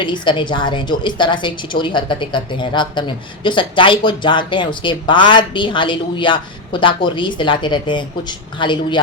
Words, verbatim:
release करने जा रहे हैं, जो इस तरह से छिछोरी हरकतें करते हैं, रक्त में जो सच्चाई को जानते हैं उसके बाद भी हालेलुया खुदा को रीस दिलाते रहते हैं, कुछ हालेलुया